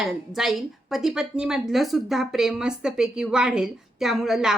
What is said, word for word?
जाईल, पती पत्नीमधलं सुद्धा प्रेम मस्तपैकी वाढेल, त्यामुळं लाभ